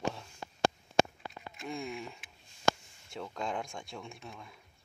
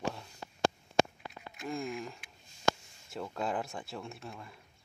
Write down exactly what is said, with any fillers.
Wow. Hmm. Chỗ cá đó xả trộn thì mà